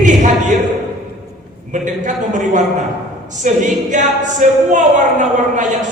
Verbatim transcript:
hadir mendekat memberi warna, sehingga semua warna-warna yang